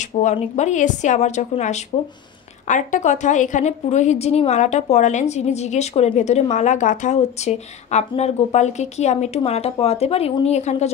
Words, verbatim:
আসবো, অনেকবারই এসছি, আবার যখন আসবো। আরেকটা কথা, এখানে পুরোহিত যিনি মালাটা পরালেন যিনি জিজ্ঞেস করলেন ভেতরে মালা গাঁথা হচ্ছে, আপনার গোপালকে কি আমি একটু মালাটা পরাতে পারি? উনি এখানকার